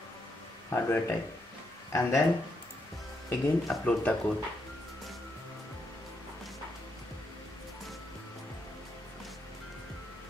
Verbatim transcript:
hardware type, and then again upload the code.